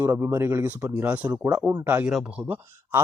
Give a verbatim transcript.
ಇವರು ಅಭಿಮಾನಿಗಳಿಗೆ ಸ್ವಲ್ಪ ನಿರಾಸೆನೂ ಕೂಡ ಉಂಟಾಗಿರಬಹುದು.